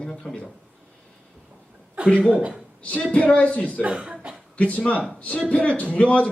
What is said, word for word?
생각합니다. 그리고 실패를 할 수 있어요. 그렇지만 실패를 두려워하지